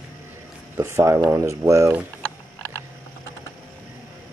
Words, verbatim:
the Phylon as well.